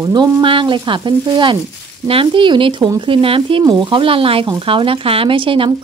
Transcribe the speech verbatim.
นุ่มมากเลยค่ะเพื่อนๆน้ำที่อยู่ในถุงคือน้ำที่หมูเขาละลายของเขานะคะไม่ใช่น้ำ